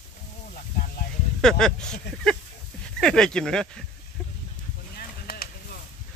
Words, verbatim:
หลักการอะไรได้กินไหม